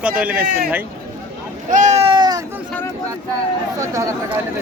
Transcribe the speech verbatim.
কত হলে বেচবেন ভাই?